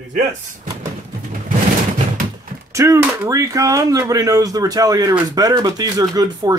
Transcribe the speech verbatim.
Yes. Two recons. Everybody knows the Retaliator is better, but these are good for